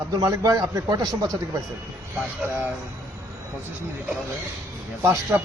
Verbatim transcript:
আব্দুল মালিক ভাই, আপনি কয়টার সময় বাচ্চাটিকে পাইছেন? পাঁচটা পঁচিশ মিনিট হবে। পাঁচটা